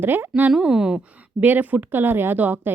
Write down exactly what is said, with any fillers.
ಅಂದರೆ ನಾನು ಬೇರೆ ಫುಡ್ ಕಲರ್ ಯಾವುದೋ ಹಾಕ್ತಾ